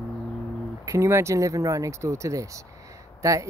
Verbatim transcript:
Can you imagine living right next door to this? That